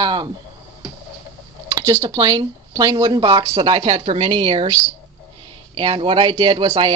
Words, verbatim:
Um, just a plain, plain wooden box that I've had for many years. And what I did was I